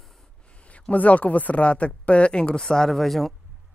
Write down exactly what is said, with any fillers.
Mas é alcova serrata para engrossar, vejam,